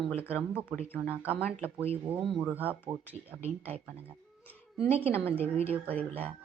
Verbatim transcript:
உங்களுக்கு ரொம்ப பிடிக்கும்னா கமெண்ட்டில் போய் ஓம் முருகா போற்றி அப்படின்னு டைப் பண்ணுங்கள். இன்றைக்கி நம்ம இந்த வீடியோ பதிவில்